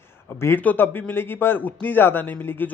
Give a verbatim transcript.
भीड़ तो तब भी मिलेगी पर उतनी ज़्यादा नहीं मिलेगी